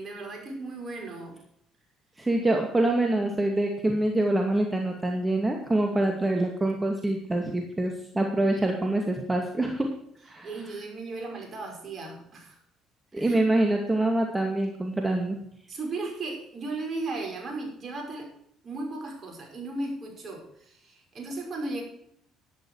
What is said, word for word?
De verdad que es muy bueno. Sí, yo por lo menos soy de que me llevo la maleta no tan llena como para traerla con cositas y pues aprovechar como ese espacio. Y yo también me llevé la maleta vacía. Y me imagino tu mamá también comprando. Supieras que yo le dije a ella, mami, llévate muy pocas cosas y no me escuchó. Entonces cuando llegué